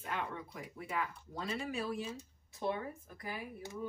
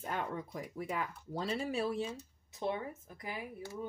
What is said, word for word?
out real quick. We got one in a million, Taurus, okay? You